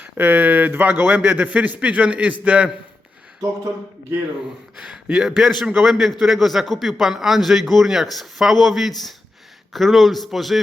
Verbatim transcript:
Yy, dwa gołębie. The first pigeon is the... Doktor Gielow. Pierwszym gołębiem, którego zakupił pan Andrzej Górniak z Chwałowic, król spożywczy.